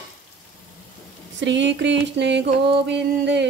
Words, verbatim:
Shri Krishna Govind